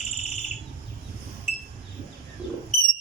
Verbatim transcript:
(no speech)